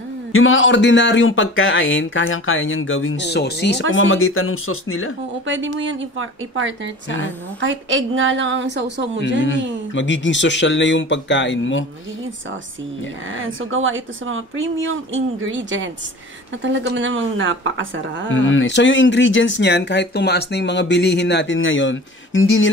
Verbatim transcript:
Yung mga ordinaryong pagkain, kayang-kaya niyang gawing saucy sa pamamagitan ng sauce nila. Oo, pwede mo yan i-partner sa mm. ano. Kahit egg nga lang ang sausaw mo mm. dyan eh. Magiging social na yung pagkain mo. Magiging saucy. Yeah. Yan. So, gawa ito sa mga premium ingredients na talaga namang napakasarap. Mm. So, yung ingredients niyan, kahit tumaas na yung mga bilihin natin ngayon, hindi nila